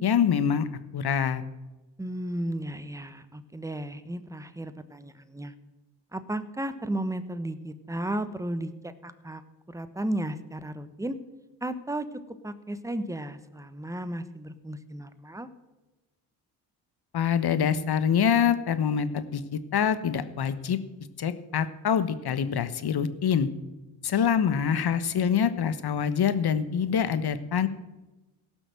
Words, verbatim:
yang memang akurat. Hmm, ya ya. Oke deh, ini terakhir pertanyaannya. Apakah termometer digital perlu dicek akuratannya secara rutin atau cukup pakai saja selama masih berfungsi normal? Pada dasarnya, termometer digital tidak wajib dicek atau dikalibrasi rutin, selama hasilnya terasa wajar dan tidak ada tanda